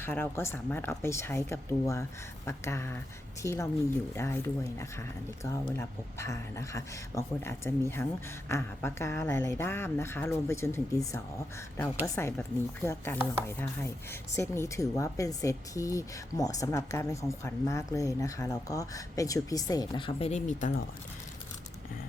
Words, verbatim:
ค่ะเราก็สามารถเอาไปใช้กับตัวปากกาที่เรามีอยู่ได้ด้วยนะคะอันนี้ก็เวลาพกพานะคะบางคนอาจจะมีทั้งอ่าปากกาหลายๆด้ามนะคะรวมไปจนถึงดินสอเราก็ใส่แบบนี้เพื่อกันรอยได้เซตนี้ถือว่าเป็นเซตที่เหมาะสำหรับการเป็นของขวัญมากเลยนะคะแล้วก็เป็นชุดพิเศษนะคะไม่ได้มีตลอด